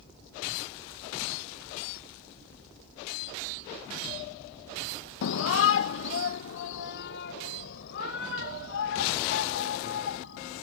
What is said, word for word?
(no speech)